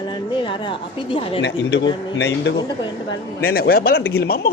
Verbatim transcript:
බලන්නේ අර අපි දිහා වැරදි නෑ ඉන්නකෝ නෑ ඉන්නකෝ නෑ නෑ ඔයා බලන්න ගිහලා මම